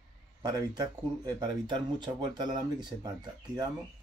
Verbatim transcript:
para evitar, para evitar muchas vueltas al alambre que se parta. Tiramos